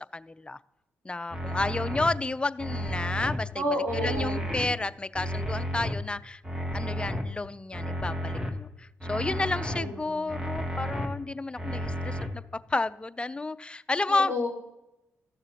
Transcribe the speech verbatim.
sa kanila na kung ayaw niyo 'di 'wag na, basta ibalik niyo lang yung Oo. pera at may kasunduan tayo na ano 'yan, loan 'yan, ibabalik niyo. So, yun na lang siguro para hindi naman ako nai-stress at napapagod ano. Alam mo Oo.